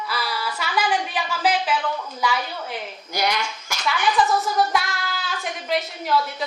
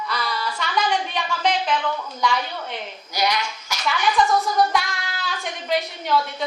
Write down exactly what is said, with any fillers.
Ah, sana nandiyan kami pero ang layo eh. Yeah. Sana sa susunod na celebration nyo dito